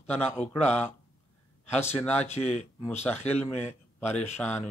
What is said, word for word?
تنا وکړه حسنا چې مسخل میں پریشان